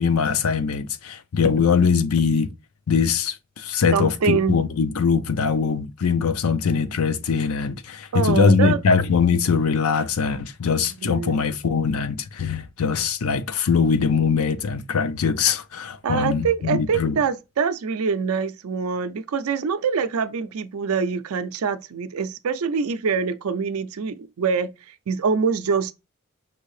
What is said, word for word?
doing my assignments, there will always be this set of people Something. in the group that will bring up something interesting, and it will Oh, just be a that's time for me to relax and just jump on my phone and just like flow with the moment and crack jokes I I on think I the think group. that's that's really a nice one because there's nothing like having people that you can chat with, especially if you're in a community where it's almost just